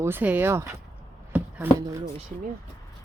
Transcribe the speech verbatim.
오세요. 다음에 놀러 오시면